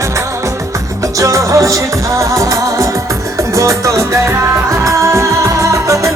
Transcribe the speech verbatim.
जो होश था वो तो गया।